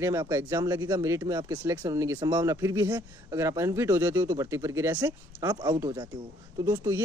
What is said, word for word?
में आपका एग्जाम लगेगा, मेरिट में आपके सिलेक्शन होने की संभावना फिर भी है। अगर आप अनफिट हो जाते हो तो भर्ती प्रक्रिया से आप आउट हो जाते हो। तो दोस्तों ये